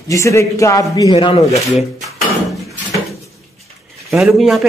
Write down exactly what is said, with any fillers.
जिसे देख के आप भी हैरान हो जाइए। पहले भी यहाँ पे